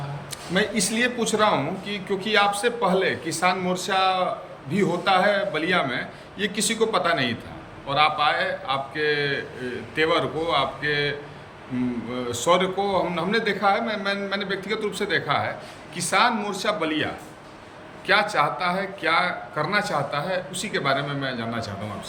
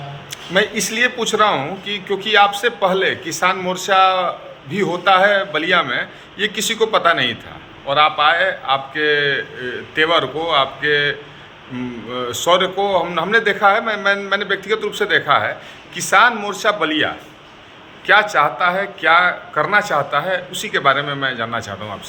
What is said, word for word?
मैं इसलिए पूछ रहा हूं कि क्योंकि आपसे पहले किसान मोर्चा भी होता है बलिया में, ये किसी को पता नहीं था और आप आए, आपके तेवर को, आपके शौर्य को हम हमने देखा है, मैं, मैं मैंने व्यक्तिगत रूप से देखा है। किसान मोर्चा बलिया क्या चाहता है, क्या करना चाहता है, उसी के बारे में मैं जानना चाहता हूँ आपसे।